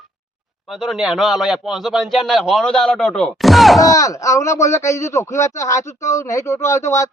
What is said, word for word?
પણ તો નેનો આલો યાર પાંચસો પંચાવન ના હોનો જ આલો ટોટો આવના બોલે કહી દીધું ચોખ્ખી વાત છે સાચું જ કહું નહીં ટોટો આવે તો વાત